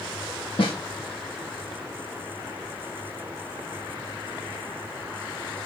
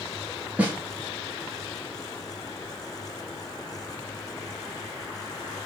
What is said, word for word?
(no speech)